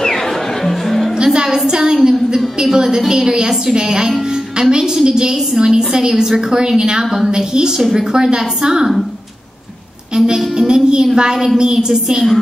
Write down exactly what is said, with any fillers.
As I was telling the, the people at the theater yesterday, I, I mentioned to Jason when he said he was recording an album that he should record that song. And then, and then he invited me to sing